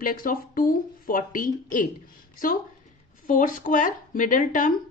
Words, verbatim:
multiplex of two hundred forty-eight. So four square, middle term